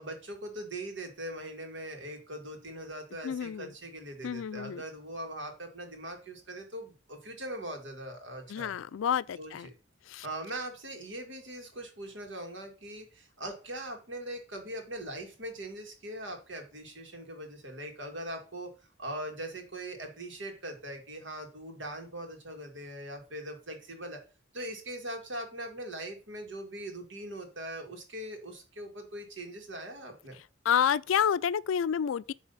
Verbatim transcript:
बच्चों को तो दे ही देते हैं महीने में एक दो तीन हज़ार तो हुँ, ऐसे हुँ, ही हुँ। खर्चे के लिए दे हुँ, हुँ, देते हैं। हुँ, हुँ। अगर वो अब वहाँ पे अपना दिमाग यूज़ करे तो फ्यूचर में बहुत ज़्यादा अच्छा है। हाँ, बहुत तो अच्छा है। जी। अ, मैं आपसे ये भी चीज़ कुछ पूछना चाहूँगा कि अ, क्या आपने लाइक कभी अपने लाइफ में चेंजेस किए हैं आपके एप्रिसिएशन की वज़ह से? लाइक अगर आपको अ, जैसे कोई एप्रिशिएट करता है कि हाँ, तू डांस बहुत अच्छा करती है या फिर फ्लेक्सिबल है, तो इसके हिसाब से आपने अपने लाइफ में जो भी रूटीन होता है, उसके उसके ऊपर कोई चेंजेस लाया है आपने? अ, क्या होता है ना, कोई हमें मोटिवेट